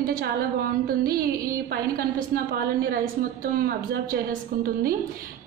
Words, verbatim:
అంటే చాలా బాగుంటుంది. ఈ పైన కనిపిస్తున్న పాలన్నీ రైస్ మొత్తం అబ్జర్వ్ చేసేసుకుంటుంది.